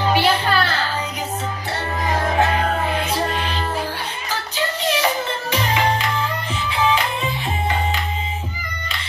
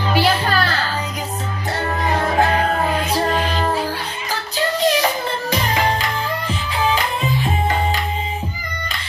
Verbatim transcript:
เปียกค่ะ